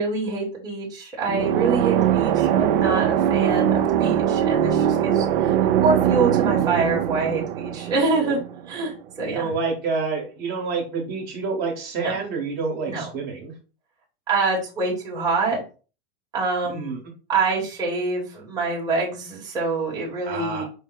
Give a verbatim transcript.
Really hate the beach. I really hate the beach. I'm not a fan of the beach, and this just gives more fuel to my fire of why I hate the beach. So, You yeah. don't like, uh you don't like the beach, you don't like No. sand, or you don't like No. swimming? Uh, it's way too hot. Um, Mm. I shave my legs, so it really Ah.